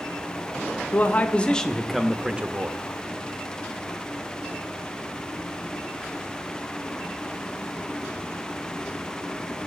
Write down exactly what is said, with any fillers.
To a high position had come the printer boy.